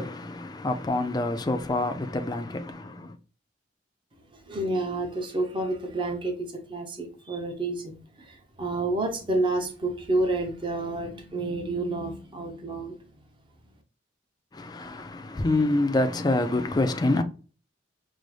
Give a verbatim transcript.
upon the sofa with a blanket. Yeah, The Sofa with a Blanket is a classic for a reason. Uh, what's the last book you read that made you laugh out loud? Hmm, that's a good question.